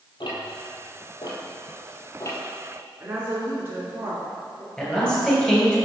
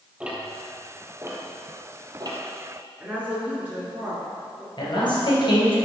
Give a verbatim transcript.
And that's a huge part. And that's the key